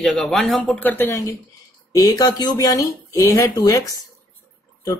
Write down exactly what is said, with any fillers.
जगह वन हम पुट करते जाएंगे। ए का क्यूब यानी ए है टू एक्स, तो